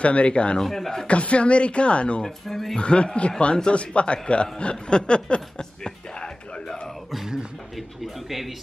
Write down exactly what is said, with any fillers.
Caffè americano. Caffè americano. Caffè americano. Che quanto spacca. Spettacolo. E tu, e tu che hai visto